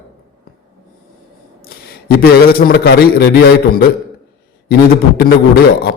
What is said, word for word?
ഇപ്പോൾ ഏകദേശം നമ്മുടെ കറി റെഡി ആയിട്ടുണ്ട്. ഇനി ഇത് പുട്ടിൻ്റെ കൂടെയോ